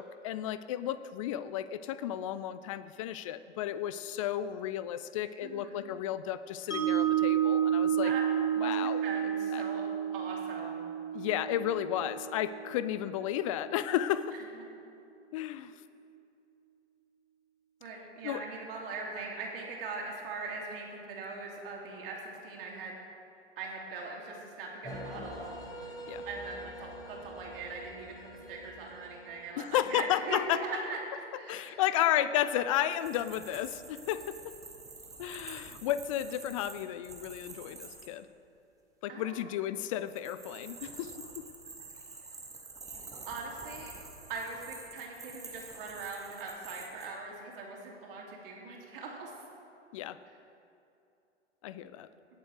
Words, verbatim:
and, like, it looked real. Like, it took him a long, long time to finish it, but it was so realistic. It looked like a real duck just sitting there on the table, and I was like, That "Wow." that is Uh so awesome. Yeah, it really was. I couldn't even believe it. But, yeah, I mean, the model airplane, I think it got as far as making the nose of the F sixteen I had I had built. It was just a snap together model, Yeah. and then that's all that's all I did. I didn't even put the stickers on or anything. I left it there. Like, "Alright, that's it. I am done with this." What's a different hobby that you really enjoyed as a kid? Like, what did you do Um instead of the airplane? Honestly, I was the kind of kid who would just run around outside for hours because I wasn't allowed to do much else. Yeah. I hear that.